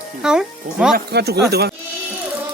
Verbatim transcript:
아? 어? 그거 저거 들어가.